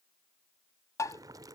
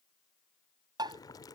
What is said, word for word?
(no speech)